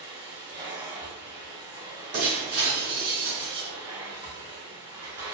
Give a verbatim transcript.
(no speech)